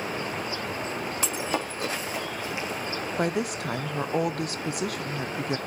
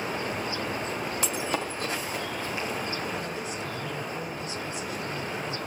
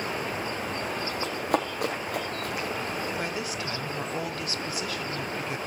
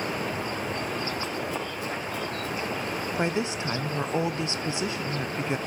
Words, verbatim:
By this time, her old disposition had begun.